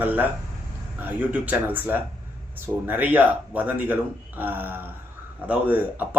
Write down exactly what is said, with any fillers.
YouTube சேனல்ஸில் so நிறையா வதந்திகளும், அதாவது அப்பா